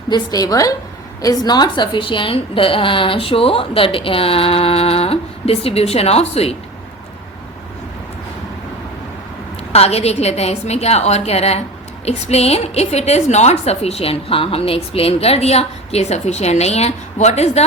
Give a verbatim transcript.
This table is not sufficient uh, show the uh, distribution of sweet. आगे देख लेते हैं इसमें क्या और कह रहा है. Explain if it is not sufficient. हाँ, हमने एक्सप्लेन कर दिया कि ये सफिशिएंट नहीं है. What is the